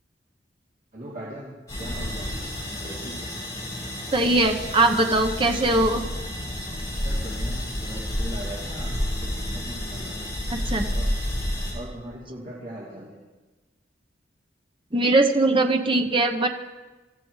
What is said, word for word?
Hello काजल, क्या हाल चाल? कैसी हो? सही है। आप बताओ कैसे हो। बस बढ़िया। तुम्हारा फोन आया था तो तुम्हें ही फोन लगा। अच्छा। और और तुम्हारे स्कूल का क्या हाल चाल है? मेरे स्कूल का भी ठीक है बट